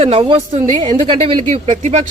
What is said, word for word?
నవ్వు వస్తుంది. ఎందుకంటే వీళ్ళకి ప్రతిపక్ష